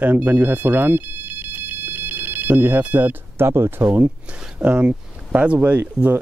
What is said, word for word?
and when you have a run, then you have that double tone. Um, by the way, the